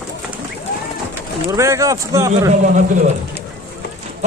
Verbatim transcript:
Nurbek abi çıktı ahırı.